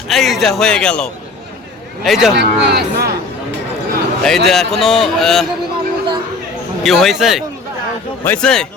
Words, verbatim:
এই যে হয়ে গেল, এই যে এই যে এখনো কি হয়েছে হয়েছে